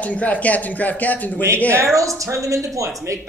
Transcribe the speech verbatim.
Captain, craft, captain, craft, captain to win the game. Make barrels, turn them into points. Make